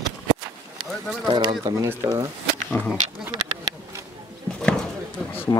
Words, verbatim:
Está grabando también esta, ¿verdad? Ajá.